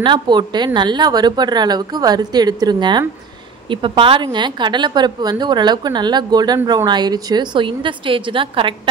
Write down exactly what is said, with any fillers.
எண்ணெய் போட்டு நல்லா வறுபடுற அளவுக்கு வறுத்து எடுத்துருங்க. இப்போ பாருங்கள், கடலைப்பருப்பு வந்து ஓரளவுக்கு நல்லா கோல்டன் ப்ரௌன் ஆயிடுச்சு. ஸோ இந்த ஸ்டேஜ் தான் கரெக்டாக